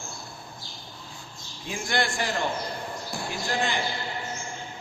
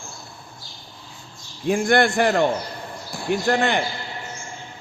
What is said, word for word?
quince cero. quince net.